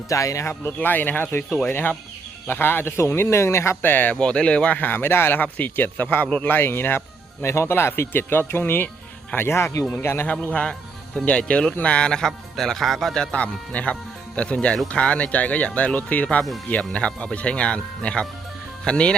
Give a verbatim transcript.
ใจนะครับรถไล่นะฮะสวยๆนะครับราคาอาจจะสูงนิดนึงนะครับแต่บอกได้เลยว่าหาไม่ได้แล้วครับสี่สิบเจ็ดสภาพรถไล่อย่างนี้นะครับในท้องตลาดสี่สิบเจ็ดก็ช่วงนี้หายากอยู่เหมือนกันนะครับลูกค้าส่วนใหญ่เจอรถนานะครับแต่ราคาก็จะต่ำนะครับแต่ส่วนใหญ่ลูกค้าในใจก็อยากได้รถที่สภาพเอี่ยมๆนะครับเอาไปใช้งานนะครับคันนี้